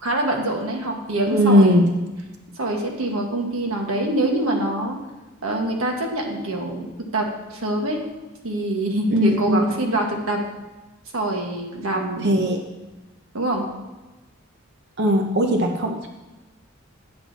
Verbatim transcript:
khá là bận rộn đấy, học tiếng sau rồi Ừ. sau rồi sẽ tìm một công ty nào đấy, nếu như mà nó ờ, người ta chấp nhận kiểu thực tập sớm ấy thì thì cố gắng Ừ. xin vào thực tập sau rồi làm, Thì đúng không? ờ, ủa gì bạn không